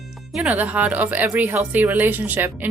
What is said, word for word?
You know, the heart of every healthy relationship.